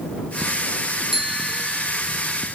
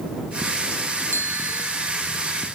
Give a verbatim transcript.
(no speech)